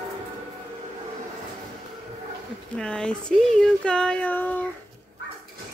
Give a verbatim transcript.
I see you, Kyle.